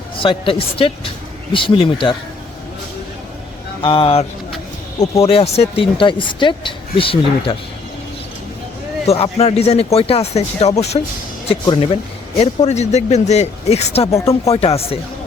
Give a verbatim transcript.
চারটা স্টেট বিশ মিলিমিটার, আর উপরে আছে তিনটা স্টেট বিশ মিলিমিটার। তো আপনার ডিজাইনে কয়টা আছে সেটা অবশ্যই চেক করে নেবেন। এরপরে যদি দেখবেন যে এক্সট্রা বটম কয়টা আছে,